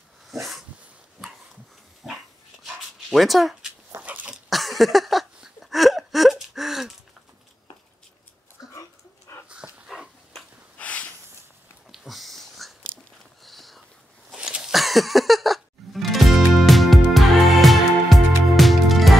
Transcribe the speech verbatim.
Winter?